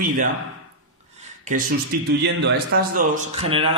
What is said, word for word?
que sustituyendo a estas dos genera